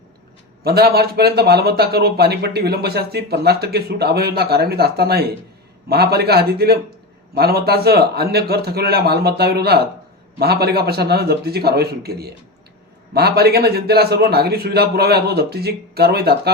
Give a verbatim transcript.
पंधरा मार्च पर्यंत मालमत्ता कर व पाणीपट्टी विलंबशास्ती पन्नास टक्के सूट आभा योजना कार्यान्वित असतानाही महापालिका हद्दीतील मालमत्तांसह अन्य कर थकवलेल्या मालमत्तांविरोधात महापालिका प्रशासनाने जप्तीची कारवाई सुरू केली आहे। महापालिकेने जनतेला सर्व नागरी सुविधा पुराव्यात व जप्तीची कारवाई तात्काळ